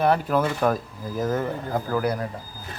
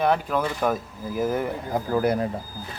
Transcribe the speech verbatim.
അടിക്കണമെന്ന് എടുത്താൽ മതി എനിക്കത് അപ്ലോഡ് ചെയ്യാനായിട്ടാണ്.